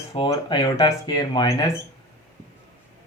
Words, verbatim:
four iota square minus